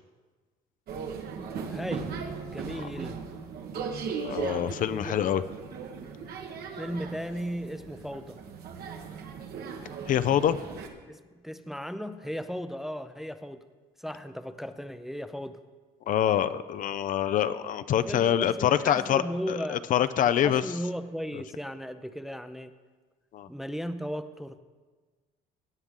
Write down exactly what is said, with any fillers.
هاي جميل. اه فيلم حلو قوي. فيلم تاني اسمه فوضى. هي فوضى؟ تسمع عنه؟ هي فوضى. اه هي فوضى صح، انت فكرتني، هي فوضى. اه لا اتفرجت فيلم اتفرجت اتفرجت عليه بس. هو كويس يعني قد كده يعني، مليان توتر